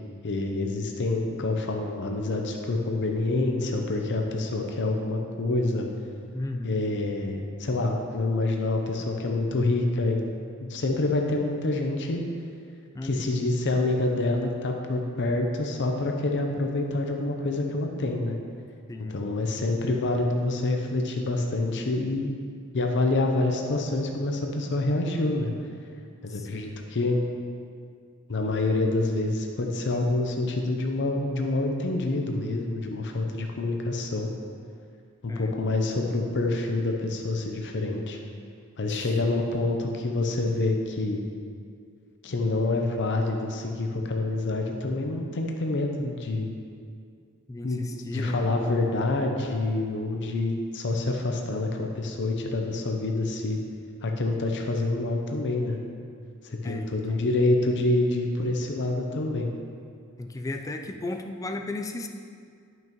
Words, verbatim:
E existem, como falam, amizades por conveniência, ou porque a pessoa quer alguma coisa. Uhum. É, sei lá, vamos imaginar uma pessoa que é muito rica e sempre vai ter muita gente que se Uhum. diz ser amiga dela e tá por perto só para querer aproveitar de alguma coisa que ela tem, né? Sim. Então é sempre válido você refletir bastante e, e avaliar várias situações como essa pessoa reagiu, né? Mas eu acredito Sim. que na maioria das vezes pode ser algo no sentido de uma, de um mal-entendido mesmo, de uma falta de comunicação, um pouco É. mais sobre o perfil da pessoa ser diferente. Mas chega num ponto que você vê que, que não é válido seguir com aquela amizade, também não tem que ter medo de, De de insistir, né? falar a verdade ou de só se afastar daquela pessoa e tirar da sua vida se aquilo tá te fazendo mal também, né? Você tem É, todo o tem, direito de, de ir por esse lado também. tem que ver até que ponto vale a pena insistir.